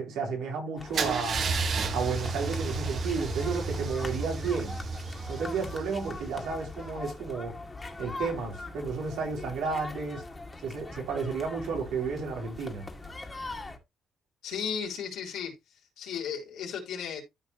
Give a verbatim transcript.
Se asemeja mucho a, a Buenos Aires en ese sentido, entonces yo creo que te moverías bien, no tendrías problema porque ya sabes cómo es como el tema, pero no son estadios tan grandes, se, se parecería mucho a lo que vives en Argentina. Sí, sí, sí, sí, sí, eso tiene,